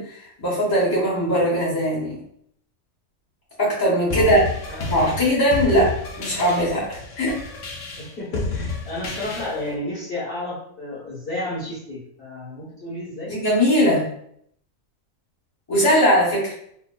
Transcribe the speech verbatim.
بفضل اجيبها من بره جاهزه يعني. اكتر من كده تعقيدا لا مش هعملها. انا الصراحه يعني نفسي اعرف ازاي اعمل تشيز كيك، فممكن تقولي ازاي؟ دي جميله وسهله على فكره.